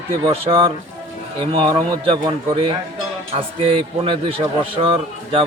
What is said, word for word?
প্রতি বছর এই মহরম উদযাপন করি। আজকে এই পৌনে দুইশো বছর যা